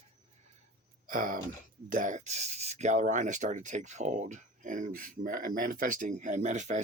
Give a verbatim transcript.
um, that Galerina started to take hold and manifesting and manifest.